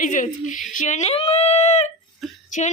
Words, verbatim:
Şöyle mi?